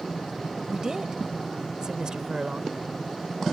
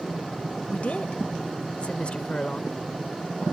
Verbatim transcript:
"We did," said Mister Furlong.